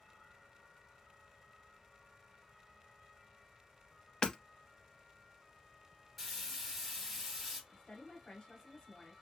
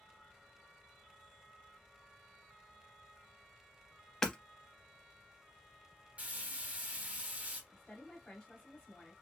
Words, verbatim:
Studying my French lesson this morning.